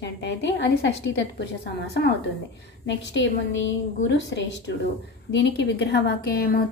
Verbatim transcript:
అంటే అయితే అది షష్ఠీ తత్పురుష సమాసం అవుతుంది. నెక్స్ట్ ఏముంది, గురు శ్రేష్ఠుడు. దీనికి విగ్రహవాక్యం ఏమవుతుంది,